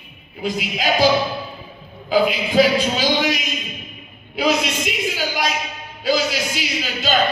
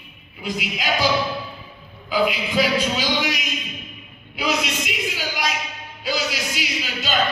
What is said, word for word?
It was the epoch of incredulity. It was the season of light. It was the season of darkness.